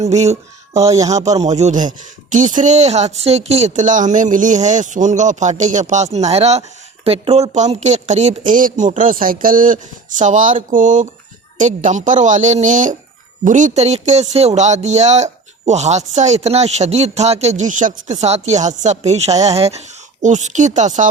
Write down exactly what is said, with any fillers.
भी यहाँ पर मौजूद है। तीसरे हादसे की इत्तला हमें मिली है सोनगांव फाटे के पास नायरा पेट्रोल पंप के करीब एक मोटरसाइकिल सवार को एक डंपर वाले ने बुरी तरीके से उड़ा दिया। वो हादसा इतना शदीद था कि जिस शख्स के साथ ये हादसा पेश आया है उसकी तस्वीर